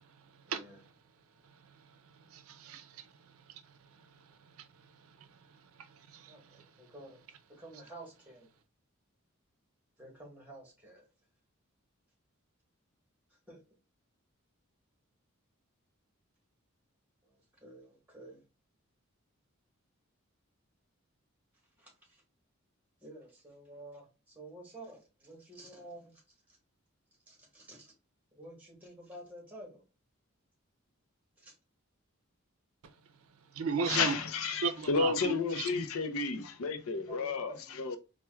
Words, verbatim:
Here comes the house cat. Here comes the house cat. Okay, okay. Yeah, so, uh, so what's up? What you, uh, what you think about that title? Give me one time. Shout out to the Cheese K B. Nathan, bro.